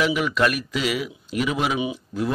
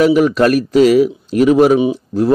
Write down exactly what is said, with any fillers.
வருடங்கள் கழித்து இருவரும் விவாக